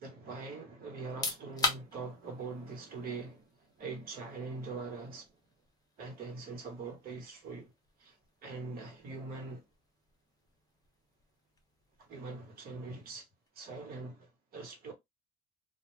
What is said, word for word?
The point we are asked to talk about this today, it challenge our uh, attentions about the history and human human its silent uh, story.